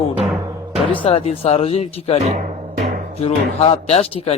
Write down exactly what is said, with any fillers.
परिसरातील सार्वजनिक ठिकाणी फिरून हा त्याच ठिकाणी